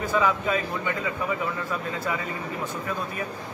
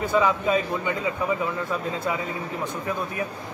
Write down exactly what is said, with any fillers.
Sir आपका एक gold medal रखा हुआ है, गवर्नर साहब देना चाह रहे हैं, लेकिन उनकी मसरूफियत होती है।